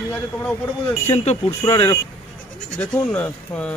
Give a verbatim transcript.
ঠিক আছে, তোমরা উপরে বুঝেছেন তো পুরসুরার এরকম দেখুন।